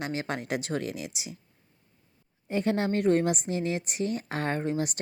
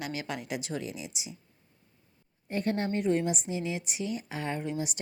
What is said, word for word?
নামিয়ে পানিটা ঝরিয়ে নিয়েছি। এখানে আমি রুই মাছ নিয়ে নিয়েছি আর রুই মাছটা